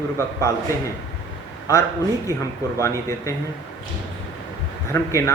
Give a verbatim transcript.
पूर्वक पालते हैं और उन्हीं की हम कुर्बानी देते हैं। धर्म के नाम